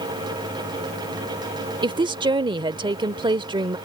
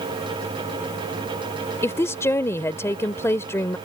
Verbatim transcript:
If this journey had taken place during